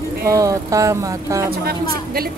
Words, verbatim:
Oh, tama, tama. At saka kung galit